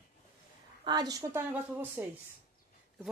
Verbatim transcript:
Ah, deixa eu contar um negócio pra vocês.